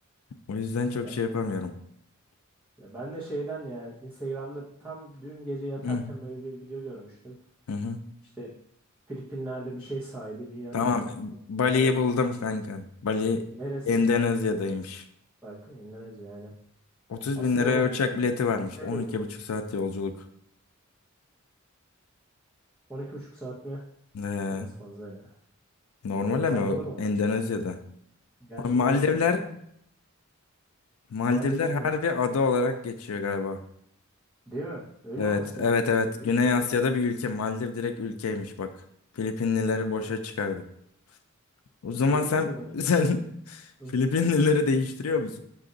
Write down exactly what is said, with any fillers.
O yüzden çok şey yapamıyorum. Ya ben de şeyden yani Instagram'da tam dün gece Hı yatarken böyle bir video görmüştüm. hı. Hı. İşte Filipinler'de bir şey sahibi dünyanın en Tamam. Bali'yi yani buldum kanka. Bali neresi? Endonezya'daymış. Bak İndonezya yani. otuz bin Aslında liraya uçak bileti varmış. on iki buçuk saat yolculuk. on iki buçuk saat mi? Ee, Biraz fazla ya. Normal ama Ortalama o mı? Endonezya'da. Gerçi orası Maldivler Maldivler Maldivler mi? harbi ada olarak geçiyor galiba. Değil mi? Öyle Evet, olması evet, lazım. evet. Güney Asya'da bir ülke. Maldiv direkt ülkeymiş bak. Filipinlileri boşa çıkardı. O zaman sen Filipinli mi? sen Filipinlileri değiştiriyor musun?